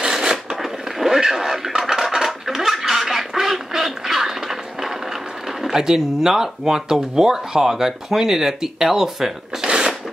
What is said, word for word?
Warthog. The warthog has great big tusks. I did not want the warthog. I pointed at the elephant.